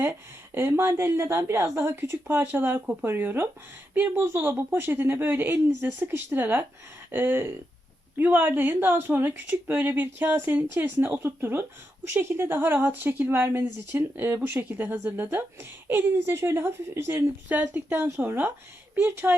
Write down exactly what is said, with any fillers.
Mandalinadan biraz daha küçük parçalar koparıyorum. Bir buzdolabı poşetine böyle elinizle sıkıştırarak yuvarlayın. Daha sonra küçük böyle bir kasenin içerisine oturtturun. Bu şekilde daha rahat şekil vermeniz için bu şekilde hazırladım. Elinizle şöyle hafif üzerini düzelttikten sonra bir çay